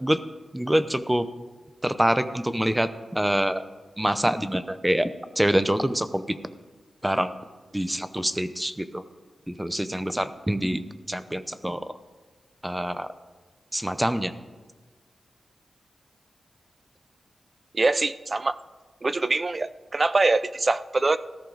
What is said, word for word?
Gue gue cukup tertarik untuk melihat uh, masa di mana kayak cewek dan cowok tuh bisa compete bareng di satu stage gitu, di satu stage yang besar, mungkin di Champions atau uh, semacamnya. Iya sih, sama. Gue juga bingung ya, kenapa ya dipisah? Padahal